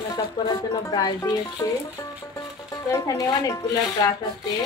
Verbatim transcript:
Makeup করার জন্য brush দিয়েছে। তো এখানে অনেকগুলো ব্রাশ আছে।